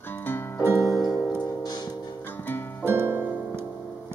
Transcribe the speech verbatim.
(no speech)